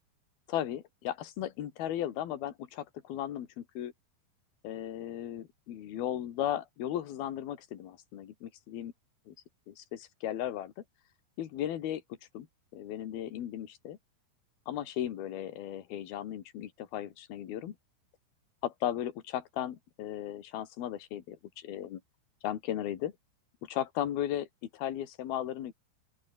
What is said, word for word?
Tabii. Ya, aslında Interrail'di ama ben uçakta kullandım çünkü, eee, yolda yolu hızlandırmak istedim aslında. Gitmek istediğim eee, spesifik yerler vardı. İlk Venedik'e uçtum. Eee, Venedik'e indim, işte, ama şeyim, böyle, eee, heyecanlıyım çünkü ilk defa yurt dışına gidiyorum. Hatta, böyle, uçaktan, eee, şansıma da şeydi, uç emm, cam kenarıydı. Uçaktan, böyle, İtalya semalarını